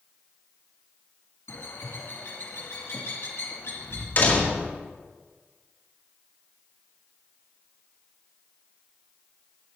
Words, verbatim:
(no speech)